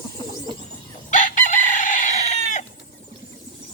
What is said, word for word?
(no speech)